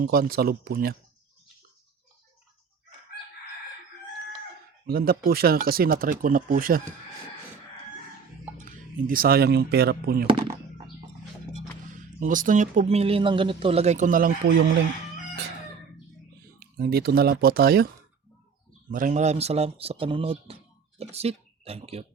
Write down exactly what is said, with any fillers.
Sa loob po niya. Maganda po siya kasi natry ko na po siya. Hindi sayang yung pera po nyo. Kung gusto nyo po bumili ng ganito, lagay ko na lang po yung link. Nandito na lang po tayo. Maraming maraming salamat sa panonood. That's it. Thank you.